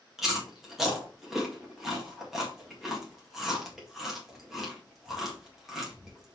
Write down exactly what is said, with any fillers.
(no speech)